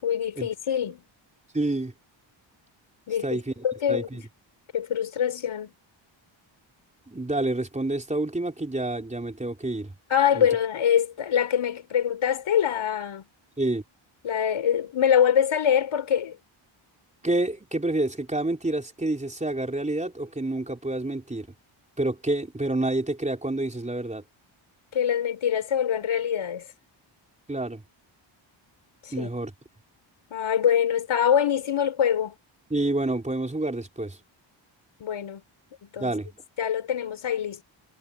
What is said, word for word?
Muy Y- difícil, Sí, está difícil difícil, está porque difícil. qué frustración. Dale, responde esta última que ya, ya me tengo que ir. Ay, bueno, Muchas esta, la que me preguntaste, la, Sí. la de- me la vuelves a leer porque, ¿Qué, qué prefieres? ¿Que cada mentira que dices se haga realidad o que nunca puedas mentir? Pero que, pero nadie te crea cuando dices la verdad. que las mentiras se vuelvan realidades. Claro, Sí. mejor. Ay, bueno, estaba buenísimo el juego. Y bueno, podemos jugar después. Bueno, Dale. entonces ya lo tenemos ahí listo.